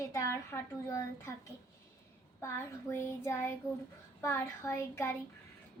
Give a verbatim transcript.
তার হাঁটু জল থাকে। পার হয়ে যায় গরু, পার হয় গাড়ি,